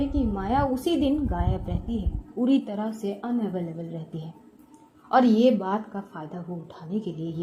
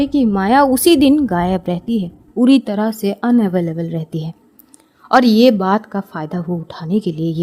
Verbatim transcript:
कि माया उसी दिन गायब रहती है, पूरी तरह से अनअवेलेबल रहती है। और ये बात का फ़ायदा वो उठाने के लिए